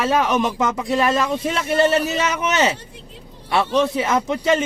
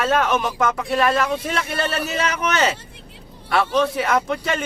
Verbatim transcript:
O magpapakilala ko sila, kilala nila ako eh. Ako si Apo Chali.